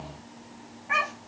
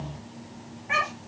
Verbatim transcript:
(no speech)